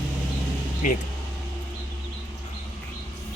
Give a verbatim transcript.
Bien.